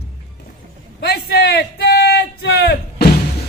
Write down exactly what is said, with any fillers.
Vai ser